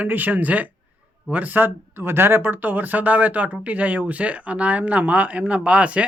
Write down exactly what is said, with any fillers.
Condition છે. વરસાદ વધારે પડતો વરસાદ આવે તો આ તૂટી જાય એવું છે. અને આ એમના મા એમના બા છે.